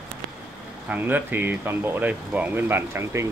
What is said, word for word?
Hàng lướt thì toàn bộ đây, vỏ nguyên bản trắng tinh.